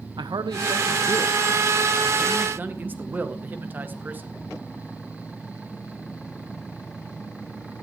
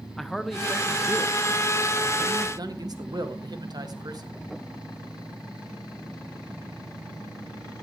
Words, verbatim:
I hardly expect him to do it. It is done against the will of the hypnotized person.